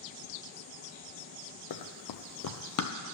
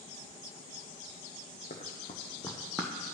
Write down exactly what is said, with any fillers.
(no speech)